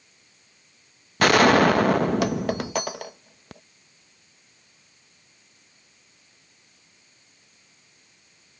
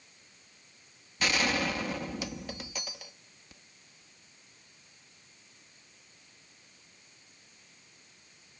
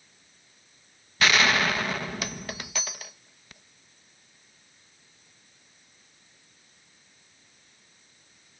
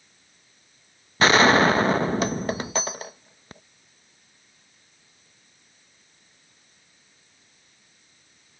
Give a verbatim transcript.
(no speech)